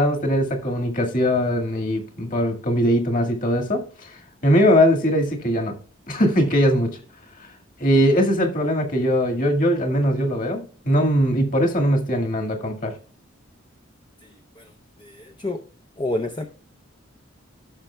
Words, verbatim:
Vamos a tener esa comunicación y por, con videíto más y todo eso. Mi amigo me va a decir ahí sí que ya no, y que ya es mucho. Y ese es el problema que yo, yo, yo, al menos yo lo veo, no, y por eso no me estoy animando a comprar. Sí, bueno, de hecho, o en esa